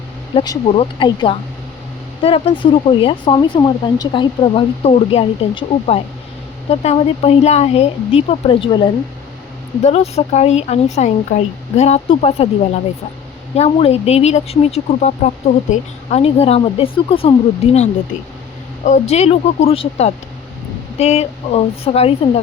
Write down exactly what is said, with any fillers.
लक्षपूर्वक ऐका. तर आपण सुरू करूया स्वामी समर्थांचे काही प्रभावी तोडगे आणि त्यांचे उपाय. तर त्यामध्ये पहिला आहे दीप प्रज्वलन. दररोज सकाळी आणि सायंकाळी घरात तुपाचा दिवा लावायचा. यामुळे देवी लक्ष्मीची कृपा प्राप्त होते आणि घरामध्ये सुख समृद्धी नांदते. जे लोक करू शकतात ते सकाळी संध्याकाळी